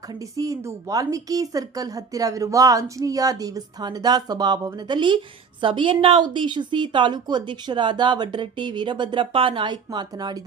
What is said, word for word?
ಖಂಡಿಸಿ ಇಂದು ವಾಲ್ಮೀಕಿ ಸರ್ಕಲ್ ಹತ್ತಿರವಿರುವ ಆಂಜನೇಯ ದೇವಸ್ಥಾನದ ಸಭಾಭವನದಲ್ಲಿ ಸಭೆಯನ್ನ ಉದ್ದೇಶಿಸಿ ತಾಲೂಕು ಅಧ್ಯಕ್ಷರಾದ ವಡ್ರಟ್ಟಿ ವೀರಭದ್ರಪ್ಪ ನಾಯ್ಕ್ ಮಾತನಾಡಿದರು.